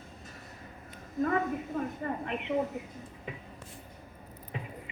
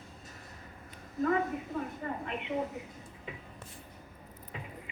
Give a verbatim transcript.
Not this one, sir. I showed this one.